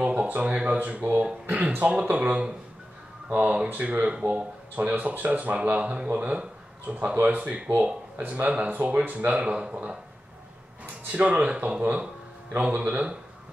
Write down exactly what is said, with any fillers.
걱정해가지고 처음부터 그런 어, 음식을 뭐 전혀 섭취하지 말라 하는 거는 좀 과도할 수 있고, 하지만 난소호흡을 진단을 받았거나 치료를 했던 분, 이런 분들은